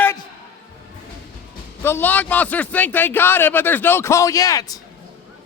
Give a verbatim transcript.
it! The Log Monsters think they got it, but there's no call yet.